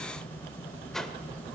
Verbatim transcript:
(no speech)